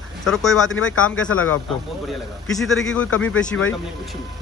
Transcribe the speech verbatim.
चलो कोई बात नहीं भाई। काम कैसा लगा आपको? बहुत बढ़िया लगा। किसी तरह की कोई कमी पेशी भाई? कुछ नहीं।